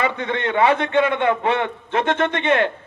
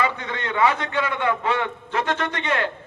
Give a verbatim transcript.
ಮಾಡ್ತಿದ್ರಿ ರಾಜಕಾರಣದ ಜೊತೆ ಜೊತೆಗೆ